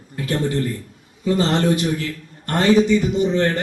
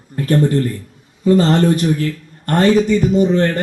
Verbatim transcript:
വയ്ക്കാൻ പറ്റൂലേ? നിങ്ങളൊന്ന് ആലോചിച്ച് നോക്കി. ആയിരത്തി ഇരുന്നൂറ് രൂപയുടെ